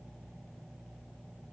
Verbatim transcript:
(no speech)